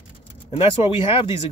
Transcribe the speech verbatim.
And that's why we have these